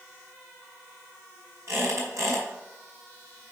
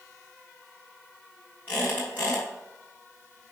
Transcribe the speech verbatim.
(no speech)